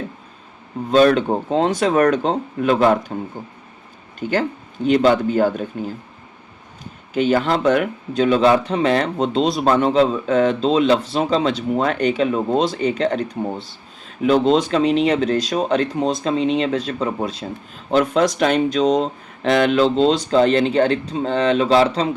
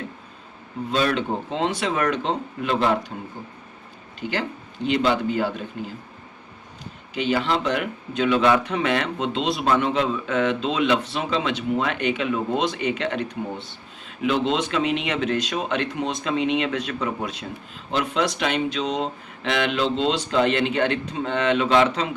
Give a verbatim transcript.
Word को, कौन से वर्ड को, लोगार्थम को। ठीक है, ये बात भी याद रखनी है कि यहाँ पर जो लोगार्थम है वो दो ज़ुबानों का, दो लफ्ज़ों का मजमुआ है, एक है लोगोस, एक है अरिथमोस। लोगोस का मीनिंग है रेशो, अरिथमोस का मीनिंग है बेशक प्रोपोर्शन। और फर्स्ट टाइम जो लोगोस का यानी कि अरिथम लोगार्थम